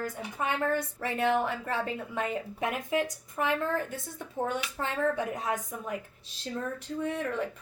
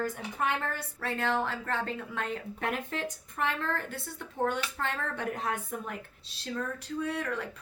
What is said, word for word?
and primers. Right now I'm grabbing my Benefit primer. This is the poreless primer, but it has some like shimmer to it, or like